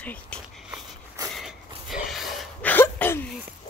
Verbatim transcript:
Right.